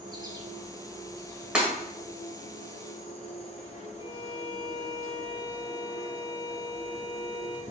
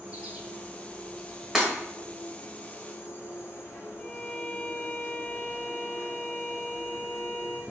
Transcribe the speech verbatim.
(no speech)